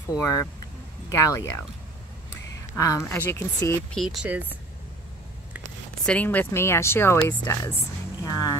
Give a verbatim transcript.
for Galileo. Um, as you can see, Peach is sitting with me as she always does. And